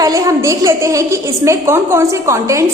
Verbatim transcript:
पहले हम देख लेते हैं कि इसमें कौन कौन से कंटेंट्स